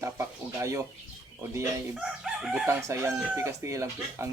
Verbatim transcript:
tapak o gayo o di ay ibutang sa iyang pikas tigil ang